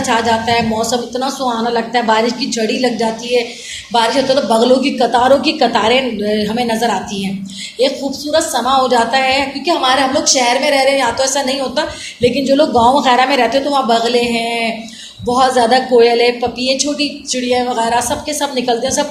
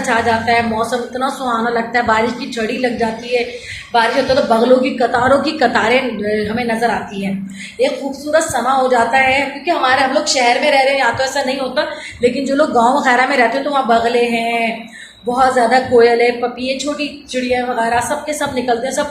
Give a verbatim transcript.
छा जाता है, मौसम इतना सुहाना लगता है, बारिश की झड़ी लग जाती है, बारिश होता है तो बगलों की कतारों की कतारें हमें नज़र आती हैं। एक खूबसूरत समा हो जाता है, क्योंकि हमारे हम लोग शहर में रह रहे हैं, यहाँ तो ऐसा नहीं होता, लेकिन जो लोग गाँव वगैरह में रहते हैं तो वहाँ बगले हैं, बहुत ज़्यादा कोयल है, पपीहे, छोटी चिड़िया वगैरह सब के सब निकलते हैं, सब